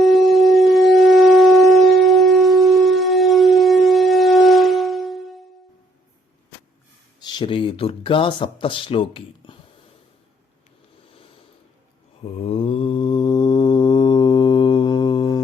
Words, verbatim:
Shri Durga సప్తశ్లోకి. ఓ